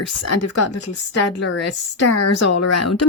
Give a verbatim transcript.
and they've got little Staedtler stars all around them.